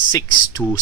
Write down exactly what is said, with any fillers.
six to